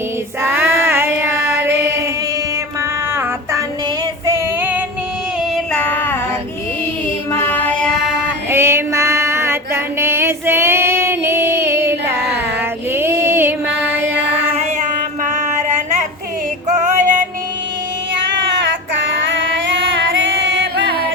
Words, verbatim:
સાયા રે માતાને શેની લાગી માયા હે માતાને શેની લાગી માયા મારા નથી કોઈની